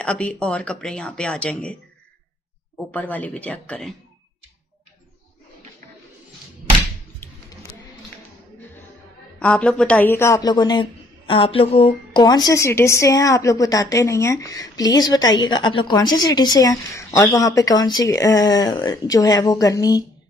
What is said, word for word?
अभी और कपड़े यहाँ पे आ जाएंगे, ऊपर वाली भी चेक करें। आप लोग बताइएगा, आप लोगों ने आप लोगों कौन से सिटीज से हैं, आप लोग बताते नहीं हैं, प्लीज बताइएगा आप लोग कौन से सिटी से हैं और वहां पे कौन सी जो है वो गर्मी